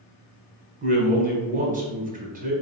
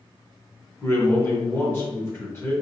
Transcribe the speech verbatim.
We have only once moved here today.